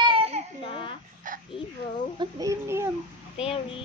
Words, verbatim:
The evil William fairy